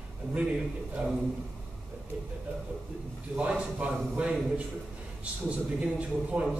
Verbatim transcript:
and really um, delighted by the way in which schools are beginning to appoint